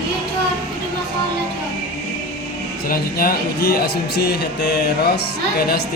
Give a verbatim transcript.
Selanjutnya uji asumsi heteroskedastik.